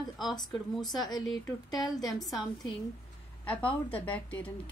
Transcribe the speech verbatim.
asked Musa Ali to tell them something about the bacterium